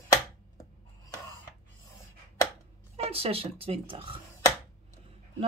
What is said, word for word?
en zesentwintig.